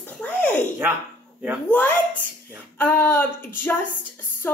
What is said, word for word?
play. Yeah. Yeah. What? Yeah. Uh, just so